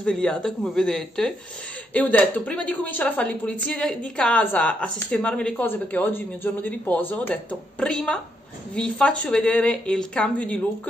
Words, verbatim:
svegliata, come vedete, e ho detto, prima di cominciare a fare le pulizie di casa, a sistemarmi le cose, perché oggi è il mio giorno di riposo, ho detto, prima vi faccio vedere il cambio di look